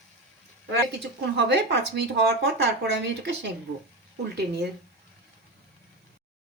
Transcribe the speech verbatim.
এবার কিছুক্ষণ হবে, পাঁচ মিনিট হওয়ার পর তারপরে আমি এটাকে সেঁকবো উল্টে নিয়ে।